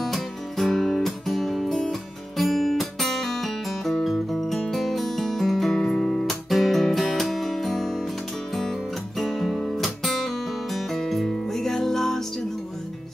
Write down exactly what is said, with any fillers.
We got lost in the woods.